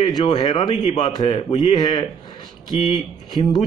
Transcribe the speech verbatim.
जो हैरानी की बात है वो ये है कि हिंदू